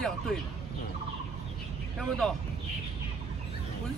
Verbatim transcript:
这样对的，嗯，听不懂？不是。